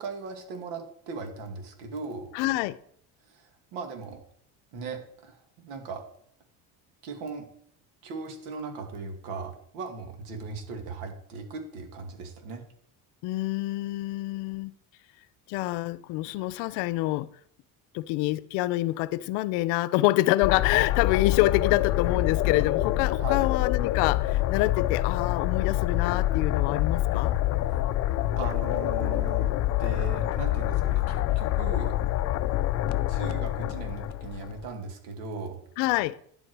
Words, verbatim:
回はしてもらってはいたんですけど、はい。まあでもね、なんか基本教室の中というかはもう自分一人で入っていくっていう感じでしたね。うーん。じゃあ、この、そのさんさいの時にピアノに向かってつまんねえなと思ってたのが、多分印象的だったと思うんですけれども、他他ははい。何か習ってて、ああ、思い出せるなっていうのはありますか？あので、なんていうんですかね、結局中学いちねんの時に辞めたんですけど、はい。